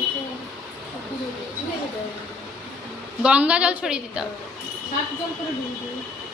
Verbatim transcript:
গঙ্গা জল ছড়িয়ে দিতে হবে।